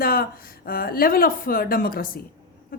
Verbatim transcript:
the uh, level of uh, democracy.